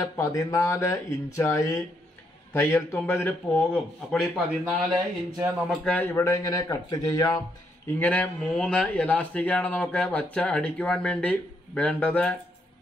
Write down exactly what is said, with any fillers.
പതിനാല് ഇഞ്ചായി. തയ്യൽ തുമ്പ് ഇതിൽ പോകും. അപ്പോൾ ഈ പതിനാല് ഇഞ്ച് നമുക്ക് ഇവിടെ ഇങ്ങനെ കട്ട് ചെയ്യാം. ഇങ്ങനെ മൂന്ന് എലാസ്റ്റിക്കാണ് നമുക്ക് വച്ച അടിക്കുവാൻ വേണ്ടി വേണ്ടത്.